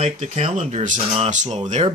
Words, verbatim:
like the calendars in Oslo. They're